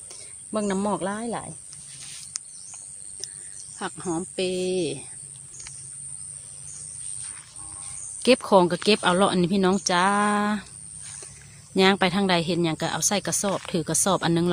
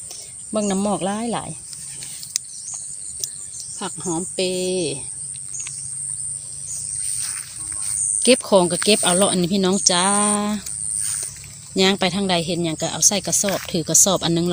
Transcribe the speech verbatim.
บางน้ำหมอกหลายหลายผักหอมเปเก็บของกับเก็บเอาเลาะอันนี้พี่น้องจ้าย่างไปทางใดเห็นอย่างก็เอาใส่กระสอบถือกระสอบอันนึง